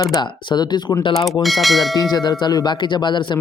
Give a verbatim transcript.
वर्धा सदोतीस क्विंटल आवक एकोणसाठ हजार तीनशे दर चालू आहे. बाकीच्या बाजार समिती